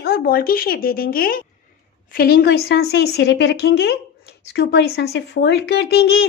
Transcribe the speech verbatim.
और बॉल की शेप दे देंगे। फिलिंग को इस तरह से इस सिरे पे रखेंगे, इसके ऊपर इस तरह से फोल्ड कर देंगे,